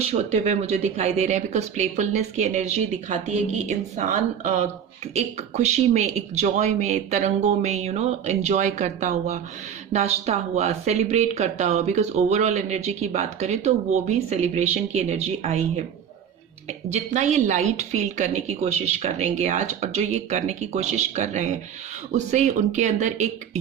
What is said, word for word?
होते हुए मुझे दिखाई दे रहे हैं, बिकॉज प्लेफुलनेस की एनर्जी दिखाती है कि इंसान एक खुशी में, एक जॉय में, तरंगों में यू नो एंजॉय करता हुआ, नाचता हुआ, सेलिब्रेट करता हुआ, बिकॉज ओवरऑल एनर्जी की बात करें तो वो भी सेलिब्रेशन की एनर्जी आई है। जितना ये लाइट फील करने की कोशिश करेंगे आज, और जो ये करने की कोशिश कर रहे हैं, उससे ही उनके अंदर एक